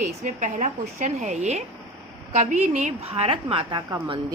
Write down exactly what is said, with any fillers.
इसमें पहला क्वेश्चन है ये, कवि ने भारत माता का मंदिर